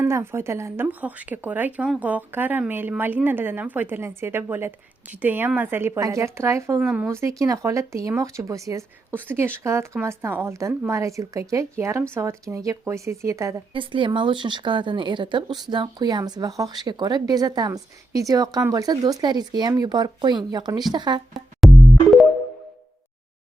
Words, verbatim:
Undan foydalandim. Xohishga ko'ra yong'oq, karamel, malinadan ham foydalansangiz bo'ladi. Juda ham mazali bo'ladi. Agar trayfelni muzdagina holatda yemoqchi bo'lsangiz, ustiga shokolad qilmasdan oldin morotilkaga yarim soatginaga qo'ysangiz yetadi. Nestle молочный shokoladini eritib, ustidan quyamiz va xohishga ko'ra bezatamiz. Video yoqqan bo'lsa, do'stlaringizga ham yuborib qo'ying. Yoqimli ishtaha.